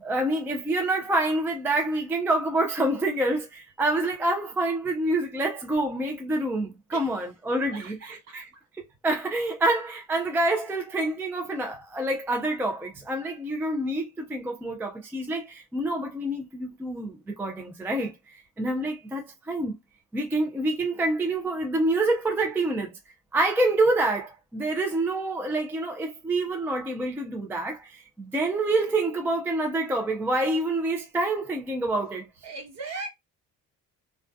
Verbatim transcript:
I mean, if you're not fine with that, we can talk about something else. I was like, I'm fine with music. Let's go. Make the room. Come on, already. and and the guy is still thinking of an, uh, like other topics. I'm like, you don't need to think of more topics. He's like, no, but we need to do two recordings, right? And I'm like, that's fine. We can we can continue for the music for thirty minutes. I can do that. There is no, like, you know, if we were not able to do that, then we'll think about another topic. Why even waste time thinking about it? Exactly.